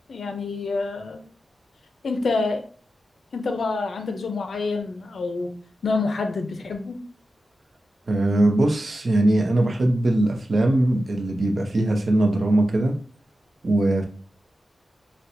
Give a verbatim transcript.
يعني آه، انت انت بقى عندك ذوق معين او نوع محدد بتحبه؟ أه بص، يعني أنا بحب الأفلام اللي بيبقى فيها سنة دراما كده، وفي